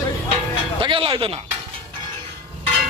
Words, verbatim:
ತೆಗೆಯಲ್ಲ ಇದನ್ನ.